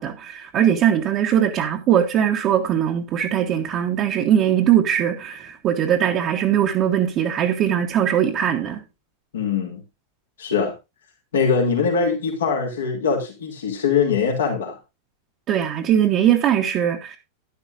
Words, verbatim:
的。而且像你刚才说的炸货，虽然说可能不是太健康，但是一年一度吃，我觉得大家还是没有什么问题的，还是非常翘首以盼的。嗯，是啊，那个你们那边一块儿是要吃一起吃年夜饭吧？对啊，这个年夜饭是